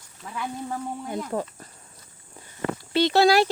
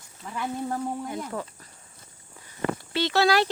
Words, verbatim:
Maraming mamunga yan. Po. Piko na.